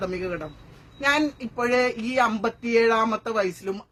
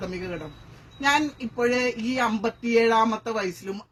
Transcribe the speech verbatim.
അസ്തമിക ഘടം. ഞാൻ ഇപ്പോഴേ ഈ അമ്പത്തിയേഴാമത്തെ വയസ്സിലും